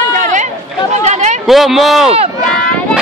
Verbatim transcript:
Come on.